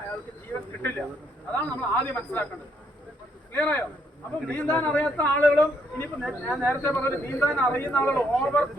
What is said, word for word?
അയാൾക്ക് ജീവൻ കിട്ടില്ല. അതാണ് നമ്മൾ ആദ്യം മനസ്സിലാക്കേണ്ടത്. ക്ലിയർ ആയോ? അപ്പം നീന്താൻ അറിയാത്ത ആളുകളും ഇനിയിപ്പോ ഞാൻ നേരത്തെ പറഞ്ഞത് നീന്താൻ അറിയുന്ന ആളുകളും ഓവർ